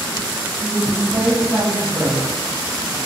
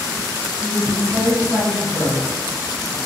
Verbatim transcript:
Ibu saya kita akan